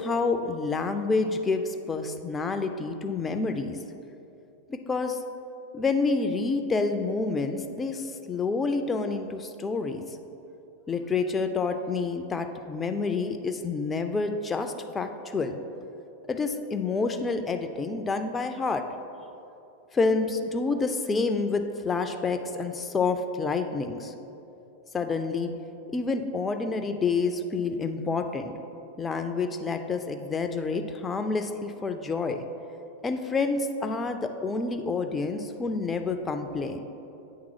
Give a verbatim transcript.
how language gives personality to memories. Because when we retell moments, they slowly turn into stories. Literature taught me that memory is never just factual, it is emotional editing done by heart. Films do the same with flashbacks and soft lightnings. Suddenly, even ordinary days feel important. Language let us exaggerate harmlessly for joy, and friends are the only audience who never complain.